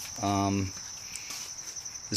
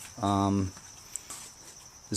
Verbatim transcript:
Um,